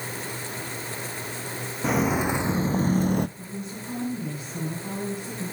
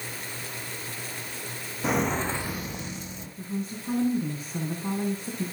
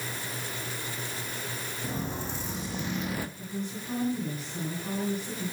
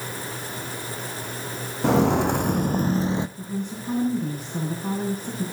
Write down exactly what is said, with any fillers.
Once you find this, some of the following